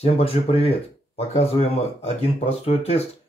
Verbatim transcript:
Всем большой привет! Показываем один простой тест,